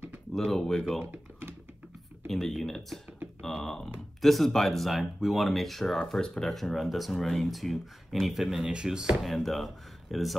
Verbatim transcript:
little wiggle in the unit. Um, this is by design. We want to make sure our first production run doesn't run into any fitment issues, and uh, it is